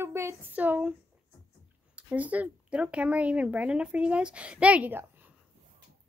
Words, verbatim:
bit. So is the little camera even bright enough for you guys? There you go.